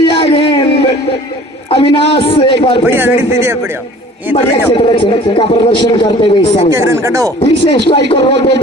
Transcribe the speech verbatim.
अविनाश एक बार बढ़िया बढ़िया बढ़िया क्षेत्र का प्रदर्शन करते हुए फिर से स्ट्राइकर